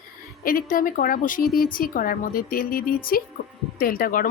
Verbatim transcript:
এদিকটা আমি কড়া বসিয়ে দিয়েছি, কড়ার মধ্যে তেল দিয়ে দিয়েছি, তেলটা গরম